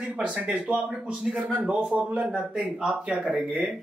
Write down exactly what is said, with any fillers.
Percentage, तो आपने कुछ नहीं करना, नो फॉर्मूला नथिंग। आप क्या करेंगे,